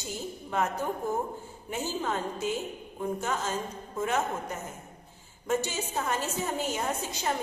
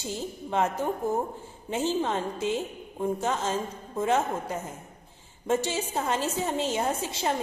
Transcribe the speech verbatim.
अच्छी बातों को नहीं मानते उनका अंत बुरा होता है। बच्चों, इस कहानी से हमें यह शिक्षा